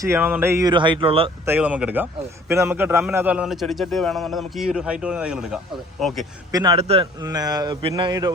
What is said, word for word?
ചെയ്യണമെന്നുണ്ടെങ്കിൽ ഈ ഒരു ഹൈറ്റിലുള്ള തൈകൾ നമുക്ക് എടുക്കാം. പിന്നെ നമുക്ക് ഡ്രമ്മിനകത്ത് അല്ലാതെ ചെടിച്ചട്ടി വേണമെന്നുണ്ടെങ്കിൽ നമുക്ക് ഈ ഒരു ഹൈറ്റുള്ള തൈകൾ എടുക്കാം. ഓക്കെ. പിന്നെ അടുത്ത് പിന്നെ ഈ